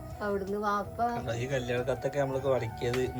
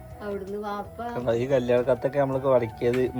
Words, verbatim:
അവിടുന്ന് വാപ്പ ഈ കല്യാണ കത്തൊക്കെ നമ്മൾക്ക് വടക്കിയത്